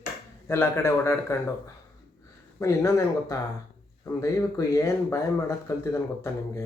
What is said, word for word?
ಎಲ್ಲ ಕಡೆ ಓಡಾಡ್ಕೊಂಡು. ಆಮೇಲೆ ಇನ್ನೊಂದೇನು ಗೊತ್ತಾ, ನಮ್ಮ ದೈವಕ್ಕೂ ಏನು ಭಯ ಮಾಡೋದು ಕಲ್ತಿದ್ದಾನೆ ಗೊತ್ತಾ ನಿಮಗೆ?